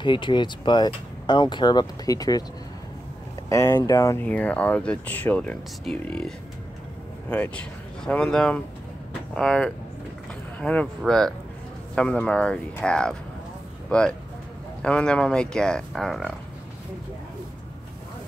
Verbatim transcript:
Patriots, but I don't care about the Patriots. And down here are the children's D V Ds, which some of them are kind of rare. Some of them I already have, but some of them I might get. I don't know.